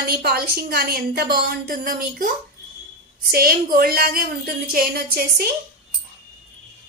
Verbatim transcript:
Polishing గానీ ఎంత బాగుంటుందో, మీకు సేమ్ గోల్డ్ లాగే ఉంటుంది. చైన్ వచ్చేసి